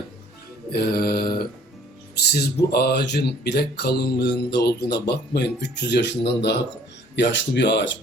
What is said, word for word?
Ee, siz bu ağacın bilek kalınlığında olduğuna bakmayın. üç yüz yaşından daha yaşlı bir ağaç.